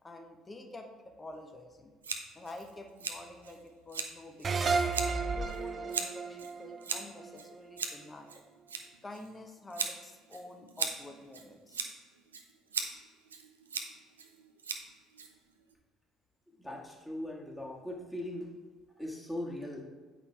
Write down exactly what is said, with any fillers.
And they kept apologizing. And I kept nodding like it was no big deal. The whole incident felt unnecessarily dramatic. Kindness had its own awkward moments. That's true, and the awkward feeling is so real.